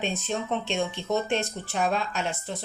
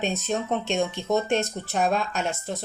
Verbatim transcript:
atención con que Don Quijote escuchaba al astroso